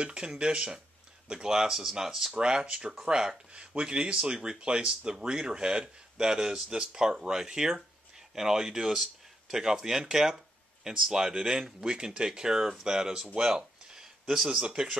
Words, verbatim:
good condition. The glass is not scratched or cracked. We could easily replace the reader head, that is this part right here, and all you do is take off the end cap and slide it in. We can take care of that as well. This is the picture